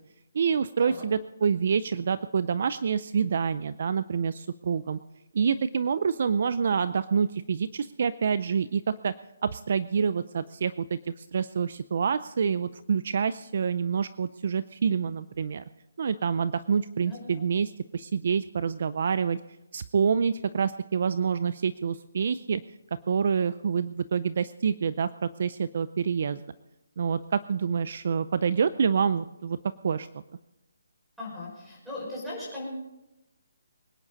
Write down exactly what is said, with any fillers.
и устроить себе такой вечер, да, такое домашнее свидание, да, например, с супругом. И таким образом можно отдохнуть и физически, опять же, и как-то абстрагироваться от всех вот этих стрессовых ситуаций, вот включась э, немножко вот в сюжет фильма, например. Ну и там отдохнуть, в принципе, вместе, посидеть, поразговаривать, вспомнить как раз-таки, возможно, все эти успехи, которых вы в итоге достигли, да, в процессе этого переезда. Ну вот, как ты думаешь, э, подойдет ли вам вот, вот такое что-то? Ага. Ну, ты знаешь, кон